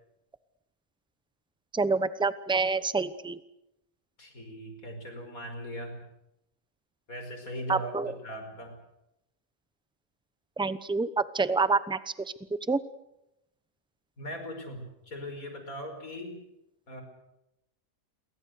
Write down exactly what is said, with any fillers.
चलो मतलब मैं सही थी। ठीक है, चलो मान लिया। वैसे सही अब जवाब तो था आपका। Thank you. अब चलो, अब आप नेक्स्ट क्वेश्चन पूछो। मैं पूछूं? चलो ये बताओ कि